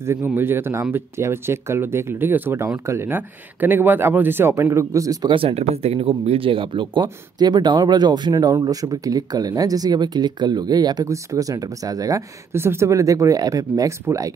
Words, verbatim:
देखने को मिल जाएगा। तो नाम भी यहाँ पे चेक कर लो, देख लो, ठीक है। उसके बाद डाउनलोड कर लेना। करने के बाद आप लोग जैसे ओपन करोगे तो इस प्रकार से इंटरफेस देखने को मिल जाएगा आप लोग को। तो यहाँ पे डाउनलोड वाला जो ऑप्शन है डाउनलोड ऑप्शन पर क्लिक कर लेना है। जैसे यहाँ पे क्लिक कर लोगे यहाँ पे कुछ इस प्रकार से इंटरफेस आ जाएगा। तो सबसे पहले देख पा रहे ऐप मैक्स फुल आई